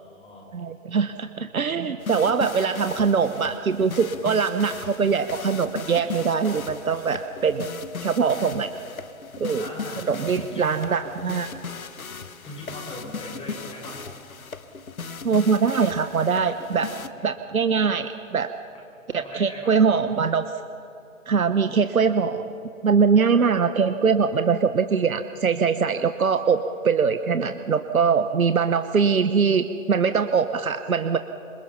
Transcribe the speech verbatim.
ใช่ แต่ว่าแบบเวลาทำขนมอะ กิ๊บรู้สึกก็ล้างหนักเข้าไปใหญ่ เพราะขนมมันแยกไม่ได้ คือมันต้องแบบเป็นเฉพาะของมัน เออ ขนมนี่ล้างหนักมาก คุณพี่พอจะลงไปเรื่อยไหมครับผม? พอ พอได้ค่ะ พอได้ แบบ แบบง่าย ๆ แบบ แบบเค้กกล้วยหอม Banoffee ค่ะ มีเค้กกล้วยหอม มัน มันง่ายมากค่ะ เค้กกล้วยหอมมันผสมไม่กี่อย่าง ใส่ ๆ ๆ แล้วก็อบไปเลยแค่นั้น แล้วก็มี Banoffee ที่มันไม่ต้องอบอะค่ะ มันเหมือน